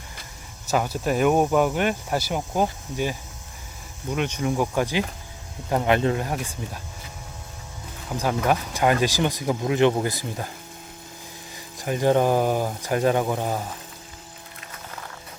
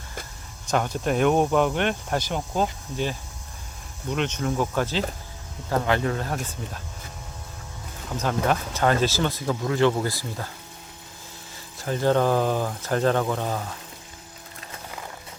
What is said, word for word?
자, 어쨌든 애호박을 다 심었고 이제 물을 주는 것까지 일단 완료를 하겠습니다. 감사합니다. 자, 이제 심었으니까 물을 줘 보겠습니다. 잘 자라, 잘 자라거라.